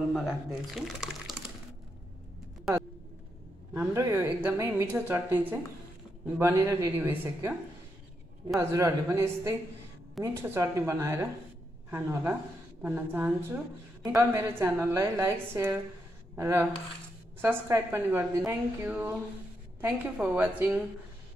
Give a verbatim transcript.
बोलमा राख्दै छु। हाम्रो यो एकदमै मिठो चटनी चाहिँ बनेर रेडी भइसक्यो। हजुरहरूले पनि यस्तै मिठो चटनी बनाएर खानु होला भन्न चाहन्छु। र मेरो च्यानललाई लाइक शेयर र सब्सक्राइब पनि गरिदिनु। Thank you thank you for watching.